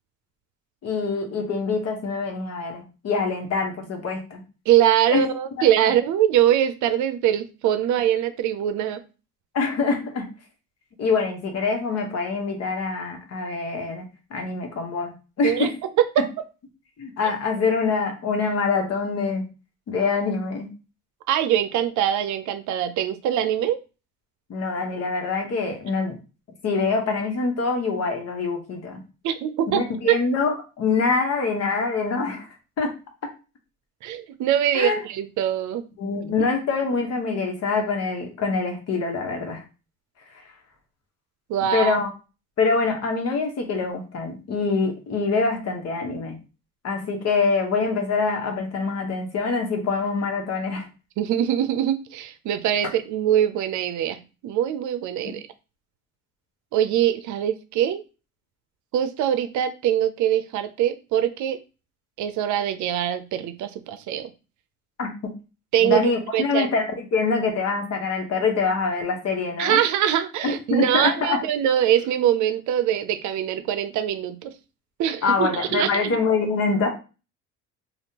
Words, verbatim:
Y, y te invito si me venís a ver. Y a alentar, por supuesto. Claro, claro, yo voy a estar desde el fondo ahí en la tribuna. Y bueno, y si querés, vos me podés invitar a, a ver anime con vos. A, a hacer una, una maratón de, de anime. Ay, yo encantada, yo encantada. ¿Te gusta el anime? No, Dani, la verdad que no, si veo, para mí son todos iguales los dibujitos. No entiendo nada de nada de nada. No me digas eso. No estoy muy familiarizada con el, con el estilo, la verdad. Wow. Pero, pero bueno, a mi novio sí que le gustan y, y ve bastante anime. Así que voy a empezar a, a prestar más atención, así podemos maratonear. Me parece muy buena idea. Muy, muy buena idea. Oye, ¿sabes qué? Justo ahorita tengo que dejarte porque es hora de llevar al perrito a su paseo. Tengo que Dani, vos no me aprovechar. estás diciendo que te vas a sacar al perro y te vas a ver la serie, ¿no? No, no, no, no, es mi momento de, de caminar cuarenta minutos. Ah, bueno, me parece muy lenta.